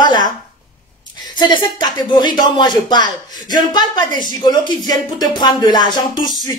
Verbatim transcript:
Voilà. C'est de cette catégorie dont moi je parle. Je ne parle pas des gigolos qui viennent pour te prendre de l'argent tout de suite.